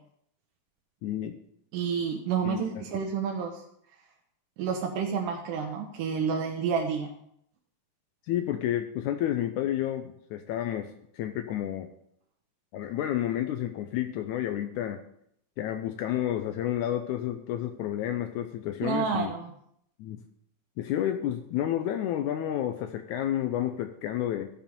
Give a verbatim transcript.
Y, Y los momentos y eso. especiales uno los, los aprecia más, creo, ¿no? Que los del día a día. Sí, porque pues antes mi padre y yo pues, estábamos siempre como, a ver, bueno, en momentos en conflictos, ¿no? Y ahorita ya buscamos hacer a un lado todos esos, todos esos problemas, todas esas situaciones y Claro. pues, decir, oye, pues no nos vemos, vamos acercándonos, vamos platicando